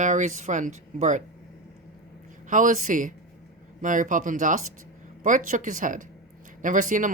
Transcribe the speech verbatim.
Mary's friend, Bert. How is he? Mary Poppins asked. Bert shook his head. Never seen him